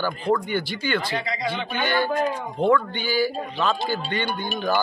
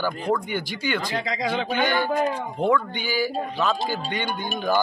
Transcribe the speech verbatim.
vote দিয়ে জিতিয়েছে, vote দিয়ে রাতকে দিন দিন রাত